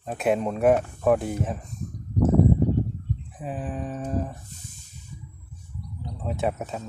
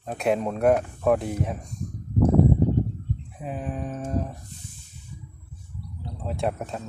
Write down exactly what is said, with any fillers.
แล้วแขนหมุนก็พอดีครับแล้วพอจับก็ทำ